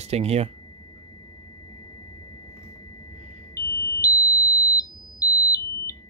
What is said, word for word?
thing here.